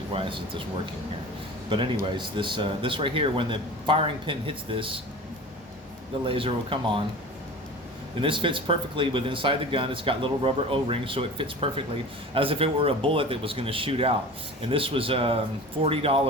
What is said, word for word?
Why isn't this working here? But anyways, this uh, this right here, when the firing pin hits this, the laser will come on. And this fits perfectly with inside the gun. It's got little rubber O-rings, so it fits perfectly as if it were a bullet that was going to shoot out. And this was um, forty dollars.